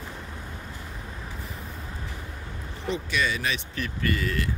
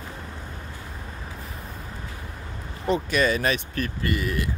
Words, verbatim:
Okay, nice pee pee.